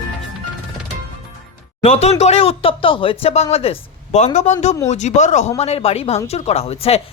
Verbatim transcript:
নতুন করে উত্তপ্ত হয়েছে বাংলাদেশ। বঙ্গবন্ধু মুজিবুর রহমানের বাড়ি ভাঙচুর করা হয়েছে।